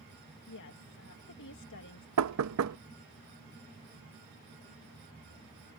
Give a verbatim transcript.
Yes, the bee studying.